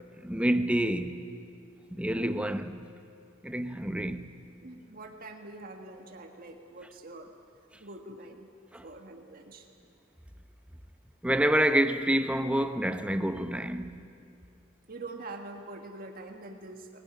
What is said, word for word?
Midday, nearly one. Getting hungry. What time do you have lunch at? Like, what's your go-to time for having lunch? Whenever I get free from work, that's my go-to time. You don't have a particular time that this